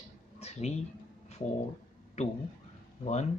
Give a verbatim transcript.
three, four, two, one.